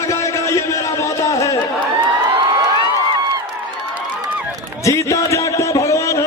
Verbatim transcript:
जाएगा, ये मेरा वादा है। जीता जागता भगवान